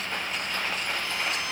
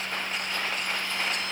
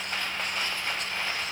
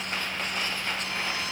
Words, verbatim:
(no speech)